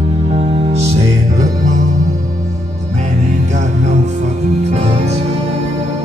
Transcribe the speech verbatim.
saying, look, Mom, the man ain't got no fucking clothes.